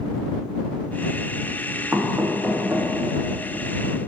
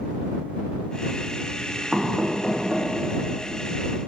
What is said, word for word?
(no speech)